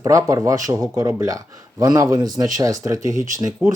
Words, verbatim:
прапор вашого корабля. Вона визначає стратегічний курс